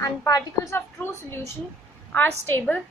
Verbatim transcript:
and particles of true solution are stable